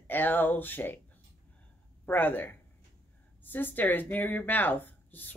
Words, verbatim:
L shape. Brother. Sister is near your mouth.